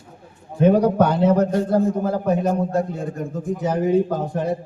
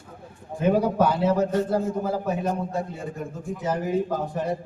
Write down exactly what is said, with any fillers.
हे बघा, पाण्याबद्दलचा मी तुम्हाला पहिला मुद्दा क्लिअर करतो की ज्यावेळी पावसाळ्यात